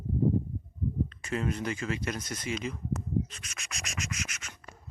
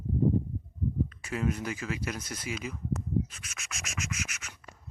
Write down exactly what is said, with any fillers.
Köyümüzün de köpeklerin sesi geliyor.